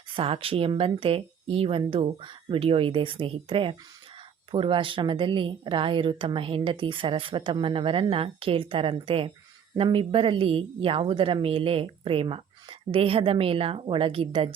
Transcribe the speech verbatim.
ಸಾಕ್ಷಿ ಎಂಬಂತೆ ಈ ಒಂದು ವಿಡಿಯೋ ಇದೆ ಸ್ನೇಹಿತರೆ. ಪೂರ್ವಾಶ್ರಮದಲ್ಲಿ ರಾಯರು ತಮ್ಮ ಹೆಂಡತಿ ಸರಸ್ವತಮ್ಮನವರನ್ನು ಕೇಳ್ತಾರಂತೆ, ನಮ್ಮಿಬ್ಬರಲ್ಲಿ ಯಾವುದರ ಮೇಲೆ ಪ್ರೇಮ, ದೇಹದ ಮೇಲ, ಒಳಗಿದ್ದ